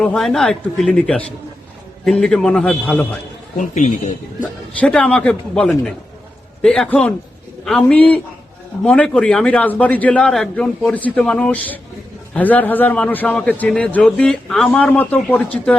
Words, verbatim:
হয় না, একটু ক্লিনিকে আসে, ক্লিনিকে মনে হয় ভালো হয়। কোন ক্লিনিকে সেটা আমাকে বলেন নাই। এখন আমি মনে করি আমি রাজবাড়ী জেলার একজন পরিচিত মানুষ, হাজার হাজার মানুষ আমাকে চেনে, যদি আমার মতো পরিচিত